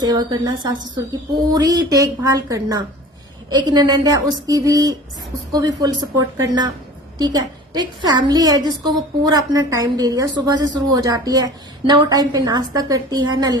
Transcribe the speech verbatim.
सेवा करना, सास ससुर की पूरी देखभाल करना, एक ननंद है उसकी भी उसको भी फुल सपोर्ट करना, ठीक है। तो एक फैमिली है जिसको वो पूरा अपना टाइम दे रही है, सुबह से शुरू हो जाती है, ना वो टाइम पे नाश्ता करती है, ना